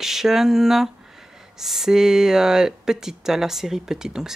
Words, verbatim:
Fiction. C'est euh, petite, la série petite, donc